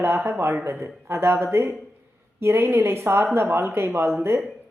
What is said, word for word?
வாழ்வது, அதாவது இறைநிலை சார்ந்த வாழ்க்கை வாழ்ந்து